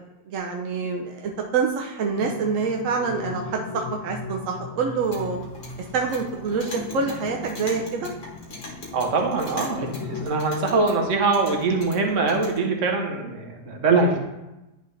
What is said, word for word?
يعني أنت بتنصح الناس إن هي فعلًا لو حد صاحبك عايز تنصحه تقول له استخدم التكنولوجيا في كل حياتك زي كده؟ آه طبعًا آه، أكيد أنا هانصحه نصيحة ودي المهمة أوي، دي اللي فعلًا ده الهدف.